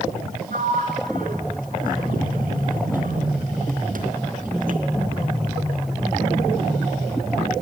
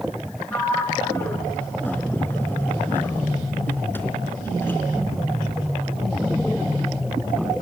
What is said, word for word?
(no speech)